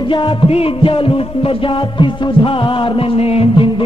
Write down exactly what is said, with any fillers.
जाति जलूस में जाति सुधारने